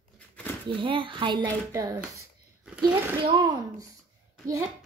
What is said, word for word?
ये है हाइलाइटर्स, ये है क्रेयॉन्स, ये है